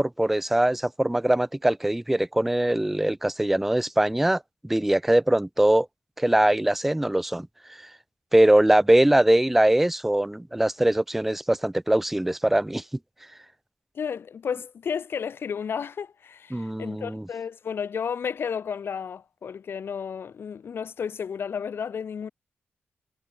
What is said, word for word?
por, por esa, esa forma gramatical que difiere con el, el castellano de España, diría que de pronto que la A y la C no lo son. Pero la B, la D y la E son las tres opciones bastante plausibles para mí. Pues tienes que elegir una. Mm, Entonces, bueno, yo me quedo con la A, porque no, no estoy segura, la verdad, de ninguna.